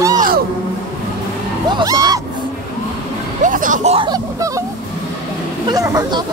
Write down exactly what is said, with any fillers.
Oh! What was that? What was that horrible? I never heard that.